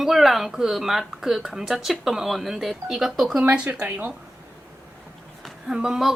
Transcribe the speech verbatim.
콩골랑 그 맛, 그 감자칩도 먹었는데 이것도 그 맛일까요? 한번 먹어